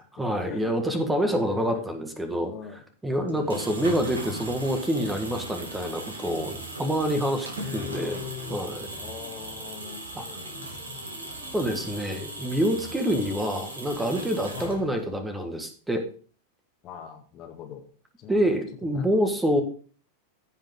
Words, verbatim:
はい。いや、私も試したことなかったんですけど、はい。意外なんかそう、芽が出てそのまま木になりましたみたいなことをたまに話聞うくんで、ーん。はい。ああ、そうですね。実をつけるには、なんかある程度暖かくないとダメなんですって。ああ、なるほど。じゃあ、ちょで、っとな、房総